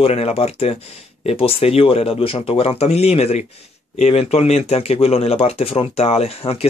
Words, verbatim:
nella parte posteriore da duecentoquaranta millimetri e eventualmente anche quello nella parte frontale, anche